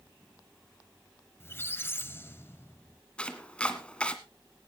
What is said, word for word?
(no speech)